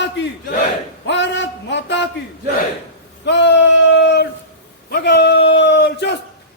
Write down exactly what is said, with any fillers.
की जय, भारत माता की जय। गॉड, मगल,